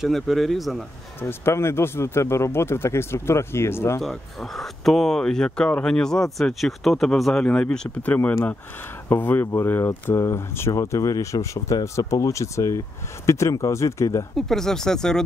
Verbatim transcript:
Ще не перерізана. Тобто певний досвід у тебе роботи в таких структурах є, ну, да? Так? Хто, яка організація, чи хто тебе взагалі найбільше підтримує на вибори? От, чого ти вирішив, що в тебе все вийде? І підтримка звідки йде? Ну, перш за все, це родина.